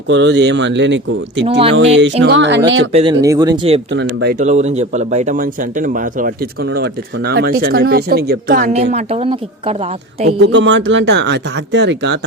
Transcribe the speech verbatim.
ఒక రోజు ఏం అనలే నీకు, తిట్టినావు చేసినావు చెప్పేది నీ గురించి చెప్తున్నాను, బయట గురించి చెప్పాలి. బయట మనిషి అంటే నేను అసలు పట్టించుకున్నా కూడా పట్టించుకున్నా, నా మనిషి అని చెప్పేసి నీకు చెప్తాను. ఒక్కొక్క మాటలు అంటే తాకితే రికా